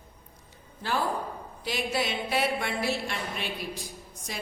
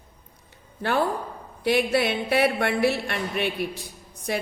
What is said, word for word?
Now take the entire bundle and break it. Set